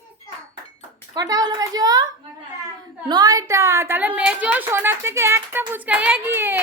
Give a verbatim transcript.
কটা হলো মেজো? নয়টা। তাহলে মেজো সোনার থেকে একটা ফুচকা এগিয়ে।